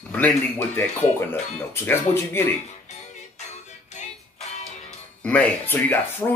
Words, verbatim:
blending with that coconut note. So that's what you're getting. Man, so you got fruit.